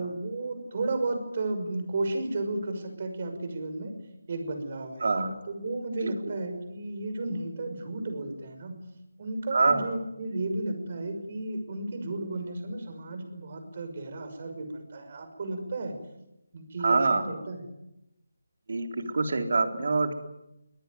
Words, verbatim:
वो थोड़ा बहुत उम, कोशिश ज़रूर कर सकता है कि आपके जीवन में एक बदलाव आए। हाँ, तो वो मुझे बिल्कुल। लगता है कि ये जो नेता झूठ बोलते हैं ना, उनका मुझे हाँ, एक चीज़ ये भी लगता है कि उनके झूठ बोलने से ना समाज पे बहुत गहरा असर भी पड़ता है। आपको लगता है कि ये हाँ। असर पड़ता है? जी, बिल्कुल सही कहा आपने और